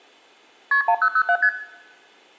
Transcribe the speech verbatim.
(no speech)